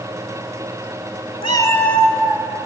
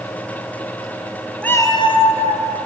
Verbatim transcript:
(no speech)